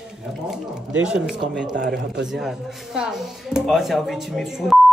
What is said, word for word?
É bom, não. Deixa nos comentários, rapaziada. Fala. Ó, se a Alvite me fuder.